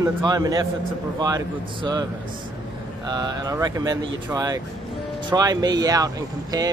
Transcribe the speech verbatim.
The time and effort to provide a good service, uh, and I recommend that you try try me out and compare